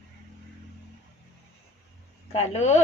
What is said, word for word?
कालू